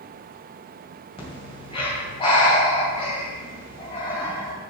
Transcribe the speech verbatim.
(no speech)